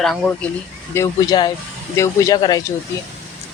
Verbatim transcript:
रांगोळ केली, देवपूजा आहे देवपूजा करायची होती.